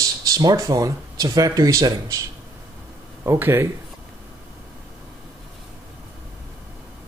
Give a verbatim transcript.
smartphone to factory settings. Okay.